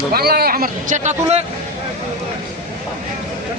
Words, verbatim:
বাংলা আমার চেটা তুলে